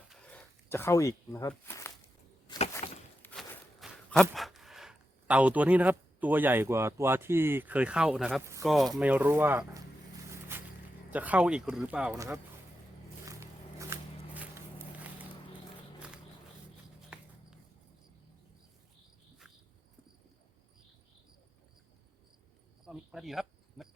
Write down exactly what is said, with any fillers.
จะเข้าอีกนะครับครับเต่าตัวนี้นะครับตัวใหญ่กว่าตัวที่เคยเข้านะครับก็ไม่รู้ว่าจะเข้าอีกหรือเปล่านะครับก็มีพอดีครับ